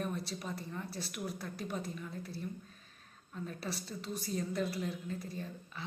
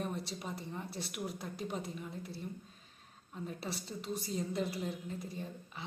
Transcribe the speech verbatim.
வச்சு பார்த்தீங்கன்னா ஜஸ்ட் ஒரு தட்டி பார்த்தீங்கன்னாலே தெரியும் அந்த டஸ்ட்டு தூசி எந்த இடத்துல இருக்குன்னே தெரியாது.